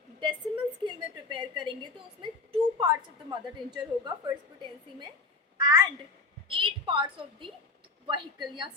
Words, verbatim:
decimal scale में prepare करेंगे तो उसमें two parts of the mother tincture होगा फर्स्ट पोटेंसी में and eight parts of the vehicle या